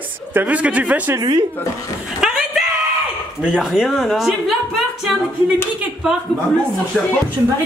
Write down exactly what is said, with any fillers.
T'as vu ce que tu fais chez lui? Arrêtez! Mais y'a rien là. J'ai la peur qu'il ait mis quelque part que vous le sortiez. Je vais me barrer.